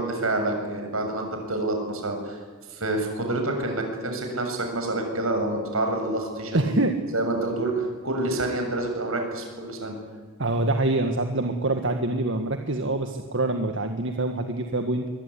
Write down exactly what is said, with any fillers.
رد فعلك، يعني بعد ما انت بتغلط مثلا في في قدرتك انك تمسك نفسك مثلا كده لما تتعرض لضغط شديد، زي ما انت بتقول كل ثانيه انت لازم تبقى مركز في كل ثانيه. اه ده حقيقي، انا ساعات لما الكرة بتعدي مني ببقى مركز اه، بس الكرة لما بتعديني فاهم، وحد يجيب فيها بوينت